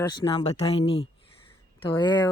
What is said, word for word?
કૃષ્ણ બધાયની તો એ